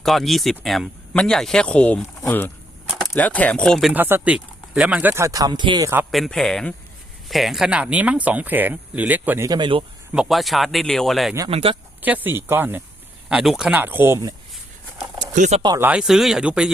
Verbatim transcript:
ก้อนยี่สิบแอมป์มันใหญ่แค่โคมเออแล้วแถมโคมเป็นพลาสติกแล้วมันก็ทำเท่ครับเป็นแผงแผงขนาดนี้มั้งสองแผงหรือเล็กกว่านี้ก็ไม่รู้บอกว่าชาร์จได้เร็วอะไรอย่างเงี้ยมันก็แค่สี่ก้อนเนี่ยอ่ะดูขนาดโคมเนี่ยคือสปอตไลท์ซื้ออย่าดูไป